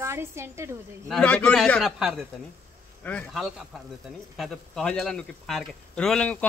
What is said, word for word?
गाड़ी सेंटेड हो जाएगी ना इतना फाड़ देता नहीं हल्का फाड़ देता नहीं कहल जाला कि फाड़ के रोल